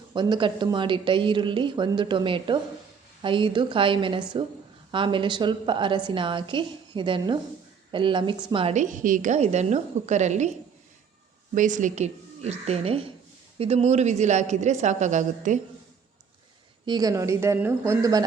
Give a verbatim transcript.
ಒಂದು ಕಟ್ಟು ಮಾಡಿಟ್ಟ ಈರುಳ್ಳಿ, ಒಂದು ಟೊಮೆಟೊ, ಐದು ಕಾಯಿ ಮೆಣಸು, ಆಮೇಲೆ ಸ್ವಲ್ಪ ಅರಸಿನ ಹಾಕಿ ಇದನ್ನು ಎಲ್ಲ ಮಿಕ್ಸ್ ಮಾಡಿ ಈಗ ಇದನ್ನು ಕುಕ್ಕರಲ್ಲಿ ಬೇಯಿಸಲಿಕ್ಕೆ ಇಡ್ತೇನೆ. ಇದು ಮೂರು ವಿಸಿಲ್ ಹಾಕಿದರೆ ಸಾಕಾಗುತ್ತೆ. ಈಗ ನೋಡಿ ಇದನ್ನು ಒಂದು ಬನ